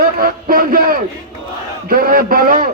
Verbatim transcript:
জোরে বলো